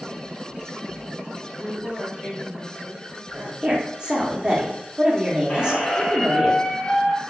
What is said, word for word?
Here, Sally, Betty, whatever your name is, we can go to you.